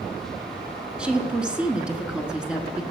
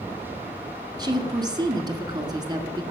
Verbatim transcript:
She could foresee the difficulties that would be